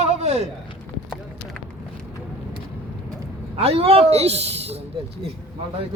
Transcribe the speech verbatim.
হবে আইও ইস